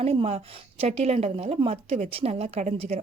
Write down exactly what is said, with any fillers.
நான் ம சட்டியிலன்றதுனால மத்து வச்சு நல்லா கடைஞ்சிக்கிறேன்.